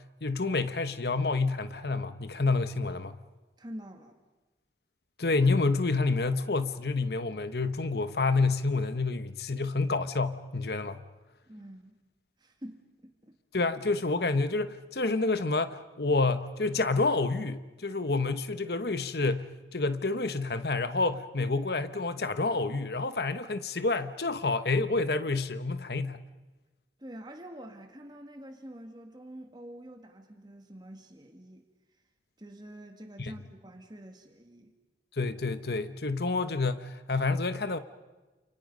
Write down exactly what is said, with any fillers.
就中美开始要贸易谈判了嘛？你看到那个新闻了吗？看到了。对，你有没有注意它里面的措辞？就是里面我们就是中国发那个新闻的那个语气就很搞笑，你觉得吗？嗯。对啊，就是我感觉就是就是那个什么，我就是假装偶遇，就是我们去这个瑞士，这个跟瑞士谈判，然后美国过来跟我假装偶遇，然后反正就很奇怪，正好哎我也在瑞士，我们谈一谈。对啊，而且我还看到那个新闻说中欧又达成了什么协议，就是这个降低关税的协议。对对对，就中欧这个，啊，反正昨天看到。